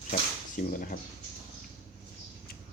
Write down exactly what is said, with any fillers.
ครับชิมกันนะครับ